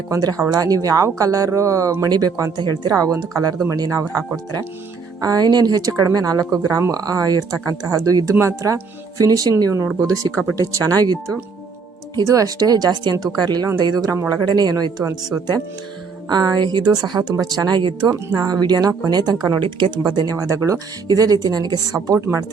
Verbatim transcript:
ಅಂದರೆ ಹವಳ ನೀವು ಯಾವ ಕಲರ್ ಮಣಿ ಬೇಕು ಅಂತ ಹೇಳ್ತೀರಾ ಆ ಒಂದು ಕಲರ್ದು ಮಣಿನ ಅವ್ರು ಹಾಕ್ಕೊಡ್ತಾರೆ. ಇನ್ನೇನು ಹೆಚ್ಚು ಕಡಿಮೆ ನಾಲ್ಕು ಗ್ರಾಮ್ ಇರ್ತಕ್ಕಂತಹದ್ದು. ಇದು ಮಾತ್ರ ಫಿನಿಶಿಂಗ್ ನೀವು ನೋಡ್ಬೋದು, ಸಿಕ್ಕಾಪಟ್ಟೆ ಚೆನ್ನಾಗಿತ್ತು. ಇದು ಅಷ್ಟೇ ಜಾಸ್ತಿ ಏನು ತೂಕ ಇರಲಿಲ್ಲ, ಒಂದು ಐದು ಗ್ರಾಮ್ ಒಳಗಡೆನೇ ಏನೋ ಇತ್ತು ಅನಿಸುತ್ತೆ. ಇದು ಸಹ ತುಂಬ ಚೆನ್ನಾಗಿತ್ತು. ವಿಡಿಯೋನ ಕೊನೆ ತನಕ ನೋಡಿದ್ದಕ್ಕೆ ತುಂಬ ಧನ್ಯವಾದಗಳು. ಇದೇ ರೀತಿ ನನಗೆ ಸಪೋರ್ಟ್ ಮಾಡ್ತೀನಿ.